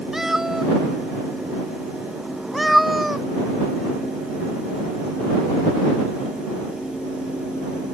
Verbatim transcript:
(no speech)